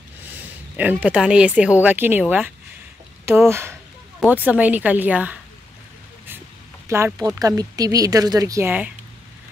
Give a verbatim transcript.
पता नहीं ऐसे होगा कि नहीं होगा। तो बहुत समय निकल गया। फ्लावर पॉट का मिट्टी भी इधर उधर किया है।